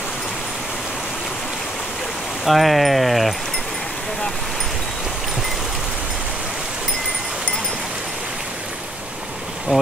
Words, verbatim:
哎，